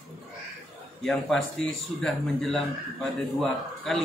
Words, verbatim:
Yang pasti sudah menjelang kepada dua kali